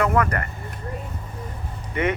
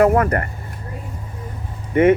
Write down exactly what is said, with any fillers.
don't want that. They